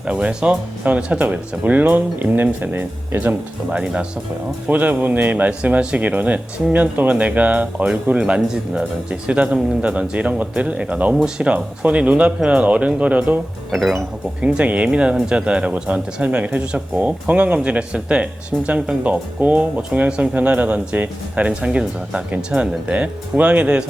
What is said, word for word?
라고 해서 병원을 찾아오게 됐어요. 물론 입냄새는 예전부터도 많이 났었고요. 보호자분이 말씀하시기로는 십 년 동안 내가 얼굴을 만진다든지 쓰다듬는다든지 이런 것들을 애가 너무 싫어하고 손이 눈앞에만 어른거려도 으르렁하고 굉장히 예민한 환자다라고 저한테 설명을 해주셨고, 건강검진을 했을 때 심장병도 없고 뭐 종양성 변화라든지 다른 장기들도 다 괜찮았는데 구강에 대해서